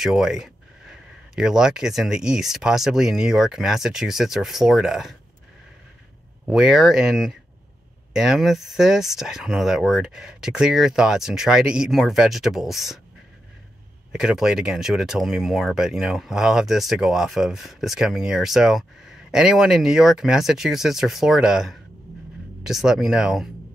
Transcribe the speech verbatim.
joy. Your luck is in the east, possibly in New York, Massachusetts, or Florida. Wear an amethyst, I don't know that word, to clear your thoughts and try to eat more vegetables. I could have played again. She would have told me more, but, you know, I'll have this to go off of this coming year. So, anyone in New York, Massachusetts, or Florida, just let me know.